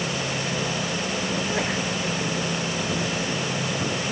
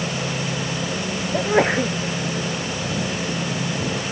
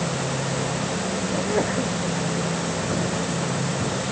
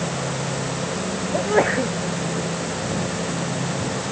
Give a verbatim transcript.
(no speech)